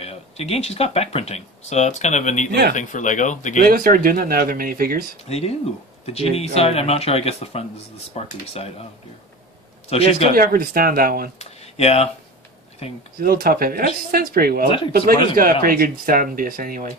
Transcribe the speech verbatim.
Yeah. Again, she's got back printing, so that's kind of a neat little yeah. thing for Lego. The game. Lego started doing that now. Their minifigures. They do. The genie yeah, side, uh, I'm not sure. I guess the front is the sparkly side. Oh dear. So yeah, she's it's got. It's gonna be awkward to stand that one. Yeah, I think it's a little top heavy. It actually stands pretty well, but Lego's got a pretty good stand base anyway.